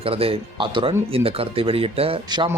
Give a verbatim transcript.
இருக்கிறது. அத்துடன் இந்த கருத்தை வெளியிட்ட ஷாமா